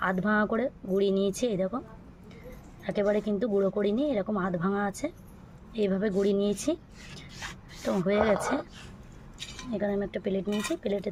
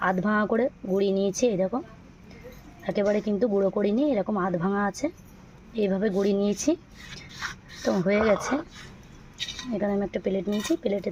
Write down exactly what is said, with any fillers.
আধ ভাঙা করে গুঁড়িয়ে নিয়েছি। এই দেখো একেবারে কিন্তু গুঁড়ো করিনি, এরকম আধ ভাঙা আছে, এইভাবে গুঁড়িয়ে নিয়েছি। তো হয়ে গেছে। এখানে আমি একটা প্লেট নিয়েছি, প্লেটে